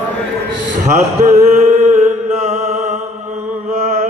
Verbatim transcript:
ਸਤਿ